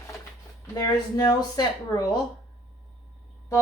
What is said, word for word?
There is no set rule.